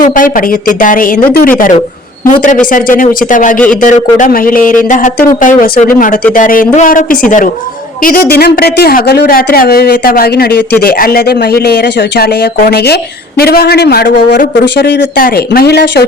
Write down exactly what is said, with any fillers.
ರೂಪಾಯಿ ಪಡೆಯುತ್ತಿದ್ದಾರೆ ಎಂದು ದೂರಿದರು. ಮೂತ್ರ ವಿಸರ್ಜನೆ ಉಚಿತವಾಗಿ ಇದ್ದರೂ ಕೂಡ ಮಹಿಳೆಯರಿಂದ ಹತ್ತು ರೂಪಾಯಿ ವಸೂಲಿ ಮಾಡುತ್ತಿದ್ದಾರೆ ಎಂದು ಆರೋಪಿಸಿದರು. ಇದು ದಿನಂಪ್ರತಿ ಹಗಲು ರಾತ್ರಿ ಅವ್ಯವಹಿತವಾಗಿ ನಡೆಯುತ್ತಿದೆ. ಅಲ್ಲದೆ ಮಹಿಳೆಯರ ಶೌಚಾಲಯ ಕೋಣೆಗೆ ನಿರ್ವಹಣೆ ಮಾಡುವವರು ಪುರುಷರು ಇರುತ್ತಾರೆ. ಮಹಿಳಾ ಶೌಚ